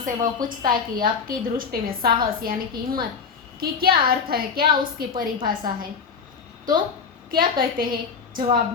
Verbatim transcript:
से वह पूछता कि आपकी दृष्टि में साहस यानी कि हिम्मत की क्या अर्थ है, क्या उसकी परिभाषा है। तो क्या कहते हैं जवाब